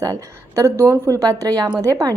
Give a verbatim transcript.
तर दोन फुलपात्र यामध्ये पाणी